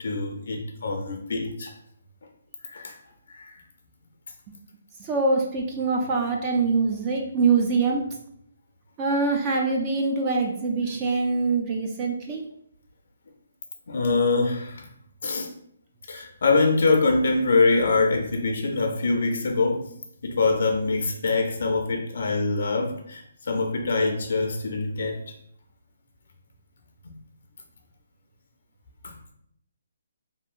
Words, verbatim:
do it on repeat. So, speaking of art and music, museums, uh, have you been to an exhibition recently? Uh, I went to a contemporary art exhibition a few weeks ago. It was a mixed bag. Some of it I loved, some of it I just didn't get.